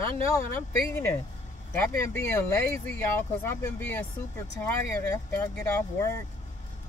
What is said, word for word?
I know, and I'm feeding it. I've been being lazy, y'all, because I've been being super tired after I get off work.